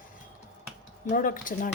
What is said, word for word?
ನೋಡೋಕೆ ಚೆನ್ನಾಗಿ